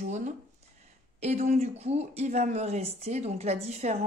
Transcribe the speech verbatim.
jaune. Et donc du coup, il va me rester donc la différence